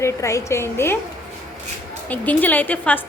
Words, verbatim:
Try చేయండి. గింజలు అయితే ఫస్ట్